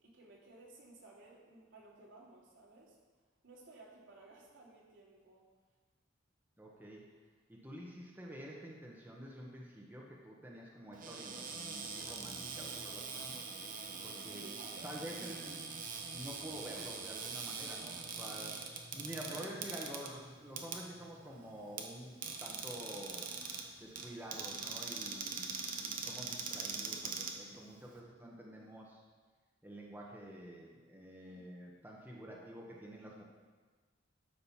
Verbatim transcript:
y que me quede sin saber a lo que vamos, ¿sabes? No estoy aquí para gastar mi tiempo. Ok. ¿Y tú le hiciste ver esta intención desde un principio, que tú tenías como esta orientación romántica o algo así? Porque tal vez él no pudo verlo de alguna manera, ¿no? O sea, mira, te voy a decir algo, los hombres sí somos como un tanto descuidados, ¿no? Y, y somos distraídos al respecto. Muchas veces no entendemos el lenguaje eh, tan figurativo que tienen las mujeres.